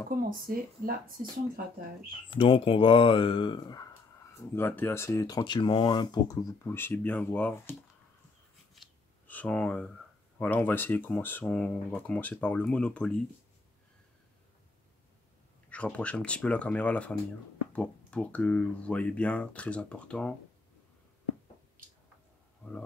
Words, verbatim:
Commencer la session de grattage. Donc on va euh, gratter assez tranquillement hein, pour que vous puissiez bien voir. Sans, euh, voilà, on va essayer de commencer, on va commencer par le Monopoly. Je rapproche un petit peu la caméra, la famille, hein, pour, pour que vous voyez bien, très important.